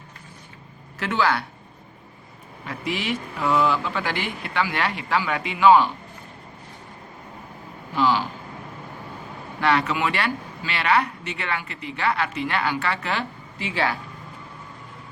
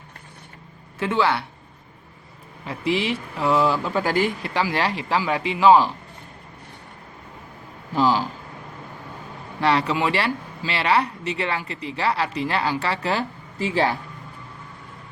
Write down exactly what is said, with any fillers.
kedua. Berarti eh, apa tadi? Hitam ya. Hitam berarti nol. nol. Nah, kemudian merah di gelang ketiga artinya angka ketiga.